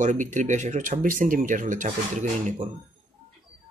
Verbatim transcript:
পরে বৃত্তের ব্যাস একশো ছাব্বিশ সেন্টিমিটার হলে চাপের দৈর্ঘ্য নির্ণয় করুন।